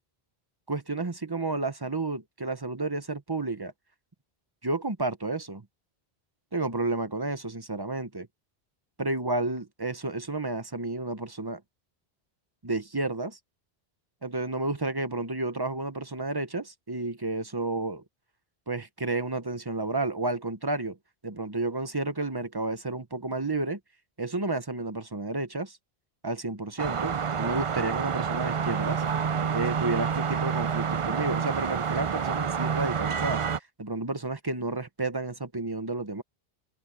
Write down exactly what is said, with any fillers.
Cuestiones así como la salud, que la salud debería ser pública. Yo comparto eso. Tengo un problema con eso, sinceramente. Pero igual eso, eso no me hace a mí una persona de izquierdas. Entonces no me gustaría que de pronto yo trabajo con una persona de derechas y que eso pues cree una tensión laboral. O al contrario, de pronto yo considero que el mercado debe ser un poco más libre. Eso no me hace a mí una persona de derechas al cien por ciento. No me gustaría que una persona de izquierdas eh, tuviera este tipo de conflictos conmigo. O sea, pero me refiero a personas así radicalizadas. De pronto personas que no respetan esa opinión de los demás.